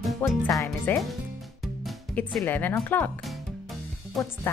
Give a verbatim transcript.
What time is it? It's eleven o'clock. What's time?